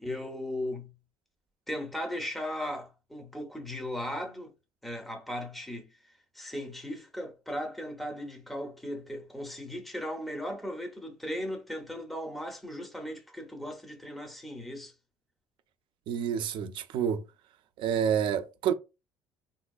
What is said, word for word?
eu tentar deixar um pouco de lado é, a parte científica para tentar dedicar o quê? Te- Conseguir tirar o melhor proveito do treino, tentando dar o máximo justamente porque tu gosta de treinar assim, é isso? Isso, tipo, é,